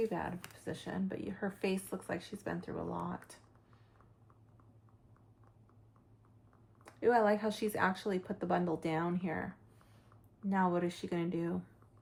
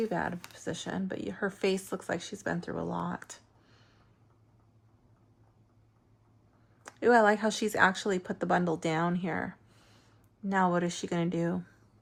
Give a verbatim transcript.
too bad of a position, but her face looks like she's been through a lot. Ooh, I like how she's actually put the bundle down here. Now what is she gonna do?